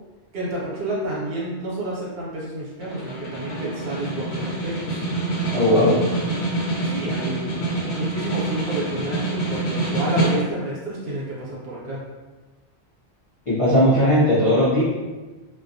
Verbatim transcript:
Que en Tapachula también no solo aceptan pesos mexicanos, sino que también quetzales guatemaltecos. Oh, wow. Sí, hay muchísimo flujo de comercio, porque igual los terrestres tienen que pasar por acá. ¿Y pasa mucha gente todos los días?